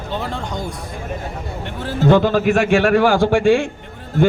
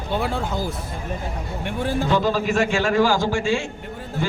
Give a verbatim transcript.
Governor house. जाताना किजा गेला तेव्हा अजून पाहिजे